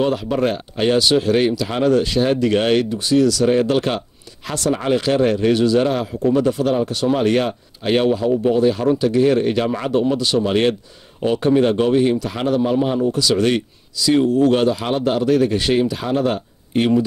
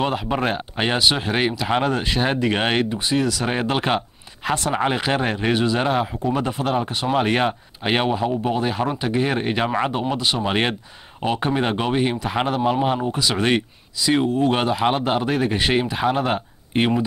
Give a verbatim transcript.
Goodax Barre ayaa soo xiray imtixaanada shahaadiga ah ee dugsiyada sare ee dalka. Xasan Cali Kheyre ra'iisul wasaaraha xukuumadda federaalka Soomaaliya ayaa waxa uu booqday xarunta Gaheer ee jaamacadda ummadda Soomaaliyeed oo kamid ah goobihii imtixaanada maalmahan uu ka socday si uu u ogaado xaaladda ardayda gashay imtixaanada iyo